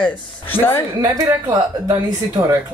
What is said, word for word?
Šta je? Ne bi rekla da nisi to rekla.